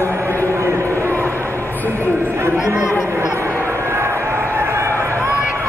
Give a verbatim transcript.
Simple.